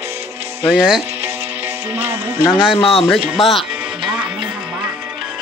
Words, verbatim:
ឃើញទេហ្នឹងហើយមកអាមេរិកពិបាក